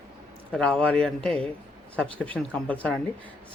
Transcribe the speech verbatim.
రావాలి అంటే subscription compulsory అండి.